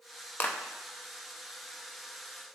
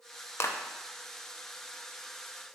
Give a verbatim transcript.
(no speech)